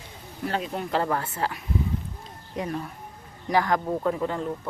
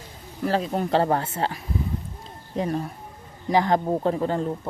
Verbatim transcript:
Malaki kong kalabasa. Yan o. Nahabukan ko ng lupa.